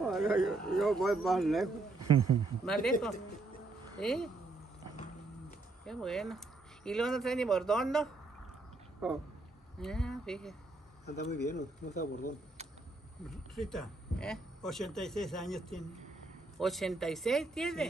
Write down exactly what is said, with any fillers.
Yo, yo voy más lejos. ¿Más lejos? ¿Sí? Qué bueno. ¿Y luego no trae ni bordón, no? Oh. Ah, fíjate. Anda muy bien, no, no está bordón. Rita, ¿eh? ochenta y seis años tiene. ¿ochenta y seis tiene? Sí.